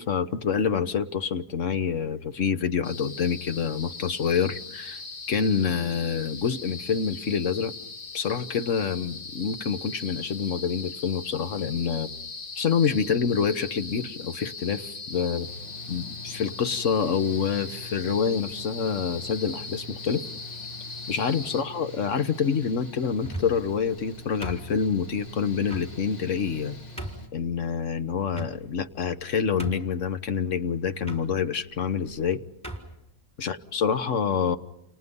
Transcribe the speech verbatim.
فكنت بقلب على وسائل التواصل الاجتماعي، آه، ففي فيديو عدى قدامي كده مقطع صغير. كان آه، جزء من فيلم الفيل الأزرق. بصراحة كده ممكن ما أكونش من أشد المعجبين بالفيلم بصراحة، لأن بحس إن هو مش بيترجم الرواية بشكل كبير، أو في اختلاف ب- في القصة أو في الرواية نفسها. سرد الأحداث مختلف. مش عارف بصراحة. آه، عارف أنت بيجي في دماغك كده لما أنت تقرا الرواية وتيجي تتفرج على الفيلم وتيجي تقارن بين الاتنين، تلاقي ان ان هو لا، تخيل لو النجم ده مكان النجم ده كان الموضوع هيبقى شكله عامل ازاي. مش عارف بصراحة.